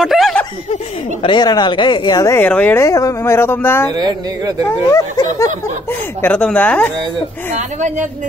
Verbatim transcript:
అరే ఇరవై నాలుగు అదే ఇరవై ఏడే ఇరవై తొమ్మిదా ఇరవై తొమ్మిదా